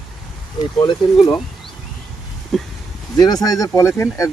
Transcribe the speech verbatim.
এই পলিথিনগুলো জিরো সাইজের পলিথিন